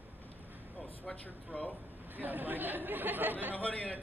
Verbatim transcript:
Oh, sweatshirt throw. Yeah, blanket. And then a hoodie and a